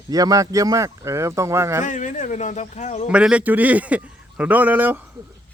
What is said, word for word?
เยี่ยมมากเยี่ยมมากเออต้องว่างั้นใช่ไหมเนี่ยไปนอนทับข้าวลูกไม่ได้เรียกจูดี้ขอโทษเร็วๆ